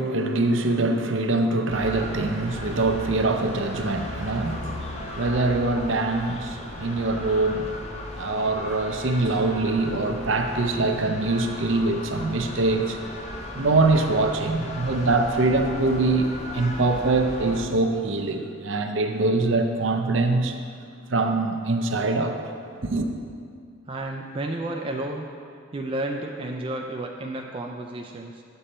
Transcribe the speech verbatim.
It gives you that freedom to try the things without fear of a judgment. You know, whether you dance in your room or uh, sing loudly or practice like a new skill with some mistakes, no one is watching. You know, that freedom to be imperfect is so healing, and it builds that confidence from inside out. And when you are alone, you learn to enjoy your inner conversations